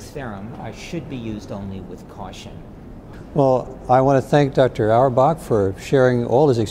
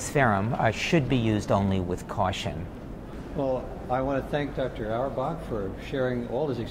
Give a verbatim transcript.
Ferrum uh, should be used only with caution. Well, I want to thank Doctor Auerbach for sharing all his experience.